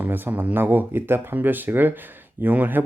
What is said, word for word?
점에서 만나고 이때 판별식을 이용을 해보